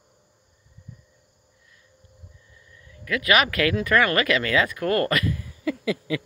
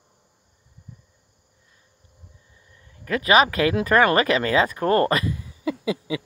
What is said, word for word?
Good job, Caden. Turn around and look at me. That's cool.